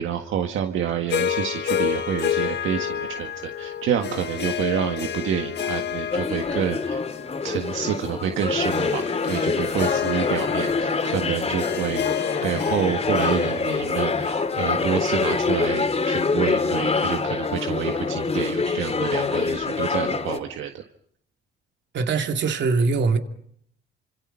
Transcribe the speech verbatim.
然后相比而言，一些喜剧里也会有一些悲情的成分，这样可能就会让一部电影它就会更层次可能会更深吧，对，就是会浮于表面，可能就会背后后来的影迷们呃多次拿出来品味，对，它就可能会成为一部经典，有这样的两个因素都在的话，我觉得。对，但是就是因为我们